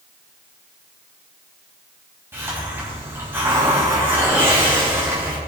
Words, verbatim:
(no speech)